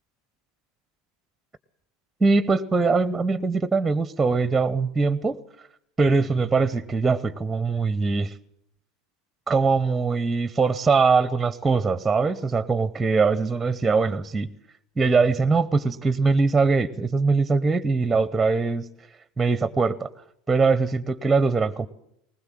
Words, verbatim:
Y pues, pues, a mí, a mí al principio también me gustó ella un tiempo, pero eso me parece que ya fue como muy, como muy forzada algunas cosas, ¿sabes? O sea, como que a veces uno decía, bueno, sí, y ella dice, no, pues es que es Melissa Gates, esa es Melissa Gates y la otra es Melissa Puerta, pero a veces siento que las dos eran como